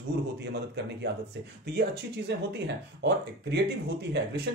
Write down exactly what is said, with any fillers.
दूर होती है मदद करने की आदत से। तो ये अच्छी चीजें होती हैं और क्रिएटिव होती है, एग्रेशन